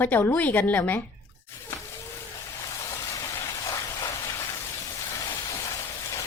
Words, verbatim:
เขาเจ้าลุยกันแล้วไหม